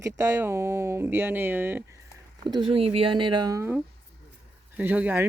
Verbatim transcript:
이렇게 따요. 미안해. 포도송이 미안해라. 저기 알